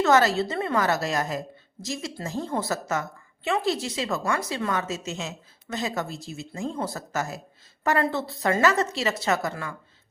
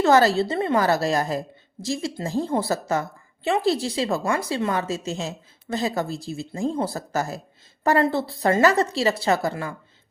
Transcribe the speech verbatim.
द्वारा युद्ध में मारा गया है, जीवित नहीं हो सकता, क्योंकि जिसे भगवान शिव मार देते हैं वह कभी जीवित नहीं हो सकता है। परंतु शरणागत की रक्षा करना